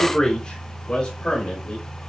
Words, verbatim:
the breach was permanently